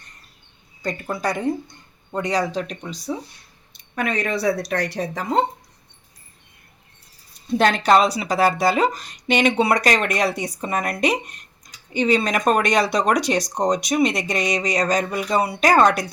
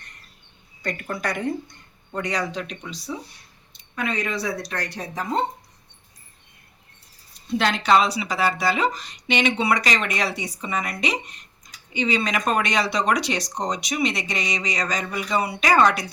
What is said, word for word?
పెట్టుకుంటారు వడియాలతోటి పులుసు. మనం ఈరోజు అది ట్రై చేద్దాము. దానికి కావాల్సిన పదార్థాలు, నేను గుమ్మడికాయ వడియాలు తీసుకున్నానండి. ఇవి మినప వడియాలతో కూడా చేసుకోవచ్చు. మీ దగ్గర ఏవి అవైలబుల్గా ఉంటే వాటిని